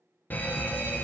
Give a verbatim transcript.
(no speech)